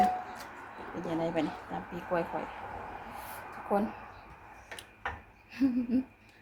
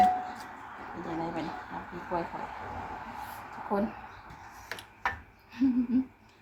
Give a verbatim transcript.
เป็นยังไงบ้างน้ำพริกกล้วยข่อยทุกคน